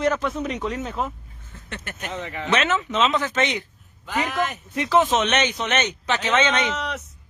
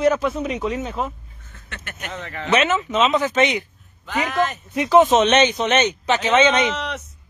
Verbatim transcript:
hubiera puesto un brincolín mejor. Bueno, nos vamos a despedir. Bye. Circo, Circo Soleil, Soleil, para que vayan ahí.